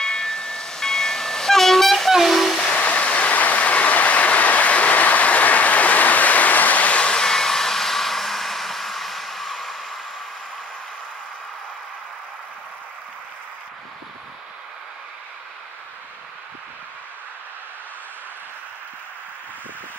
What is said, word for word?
(no speech)